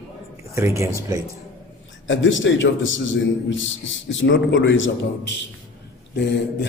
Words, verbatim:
three games played. At this stage of the season, it's, it's not always about the, the